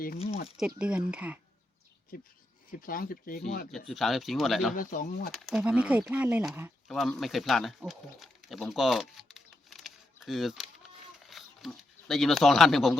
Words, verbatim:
สี่งวดเจ็ดเดือนค่ะสิบสิบสามสิบสี่งวดเจ็ดสิบสามสิบสี่งวดแหละเนาะสองงวดแต่ว่าไม่เคยพลาดเลยเหรอคะก็ว่าไม่เคยพลาดนะโอ้โหแต่ผมก็คือได้ยินมาสองล้านหนึ่งผม